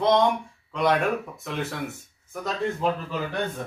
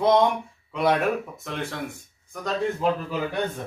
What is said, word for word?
form colloidal solutions. So that is what we call it as